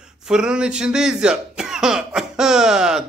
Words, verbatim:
Fırının içindeyiz ya.